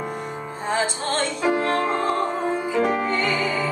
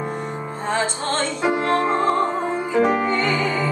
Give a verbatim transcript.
at a young age.